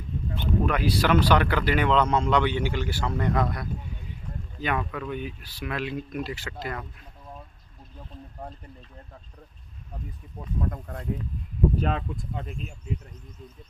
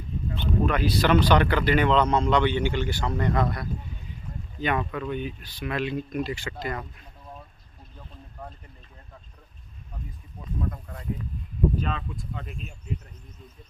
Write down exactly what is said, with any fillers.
पूरा ही शर्मसार कर देने वाला मामला भैया निकल के सामने आ रहा है। यहाँ पर वही स्मेलिंग देख सकते हैं आप। अब इसकी पोस्टमार्टम कराएंगे, क्या कुछ आगे की अपडेट रहेगी जो उनके